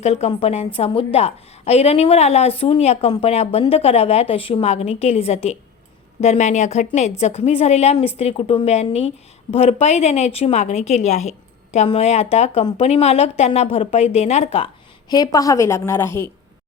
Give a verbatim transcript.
कंपन्यांचा मुद्दा ऐरणीवर आला असून या कंपन्या बंद कराव्यात अशी मागणी केली जाते। दरम्यान या घटनेत जखमी झालेल्या मिस्त्री कुटुंबियांनी भरपाई देण्याची मागणी केली आहे। त्यामुळे आता कंपनी मालक त्यांना भरपाई देणार का हे पाहावे लागणार आहे।